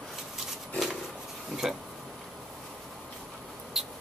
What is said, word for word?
Okay.